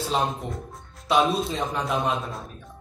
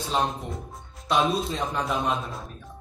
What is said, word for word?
सलाम को तालूत ने अपना दामाद बना लिया।